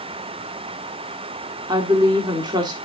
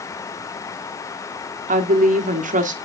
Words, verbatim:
I believe and trust